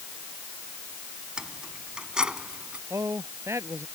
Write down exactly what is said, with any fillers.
Oh, that was